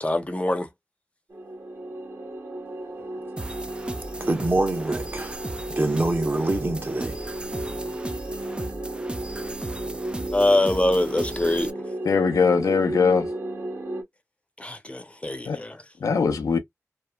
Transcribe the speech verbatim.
Tom, good morning. Good morning, Rick. Didn't know you were leading today. Uh, I love it. That's great. There we go. There we go. Ah, good. There you that, go. That was weird.